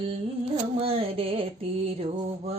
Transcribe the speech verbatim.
മരേ തിരുവാ